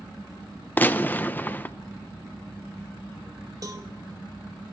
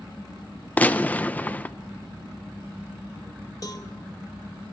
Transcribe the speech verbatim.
(no speech)